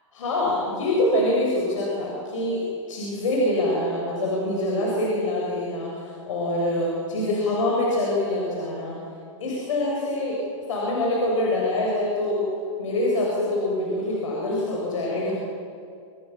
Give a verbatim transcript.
हाँ, ये तो मैंने भी सोचा था कि चीज़ें हिलाना मतलब अपनी जगह से हिला देना और चीज़ें हवा में चलने लग जाना, इस तरह से सामने वाले को अगर डराया जाए तो मेरे हिसाब से तो वो बिल्कुल ही पागल-सा हो जाएगा।